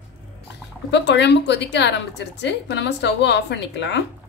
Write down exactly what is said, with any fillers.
இப்போ குழம்பு கொதிக்க ஆரம்பிச்சிருச்சு. இப்போ நம்ம ஸ்டவ் ஆஃப் பண்ணிக்கலாம்.